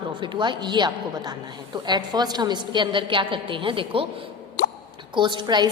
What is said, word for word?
Profit हुआ ये आपको बताना है। तो एट फर्स्ट हम इसके अंदर क्या करते हैं, देखो कॉस्ट प्राइस